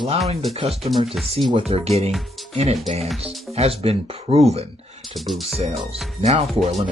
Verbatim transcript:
Allowing the customer to see what they're getting in advance has been proven to boost sales. Now for a limited